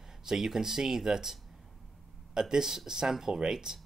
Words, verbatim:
So you can see that at this sample rate,